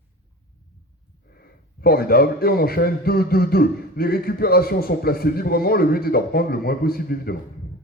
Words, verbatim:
Formidable, et on enchaîne deux deux deux. Les récupérations sont placées librement, le but est d'en prendre le moins possible évidemment.